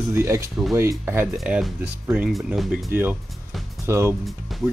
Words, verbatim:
Because of the extra weight, I had to add the spring, but no big deal. So we're